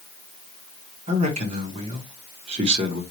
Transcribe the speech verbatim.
"I reckon I will," she said with